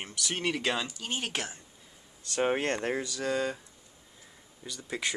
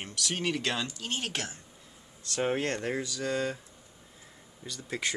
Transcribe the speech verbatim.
So you need a gun. You need a gun. So yeah, there's uh, there's the picture.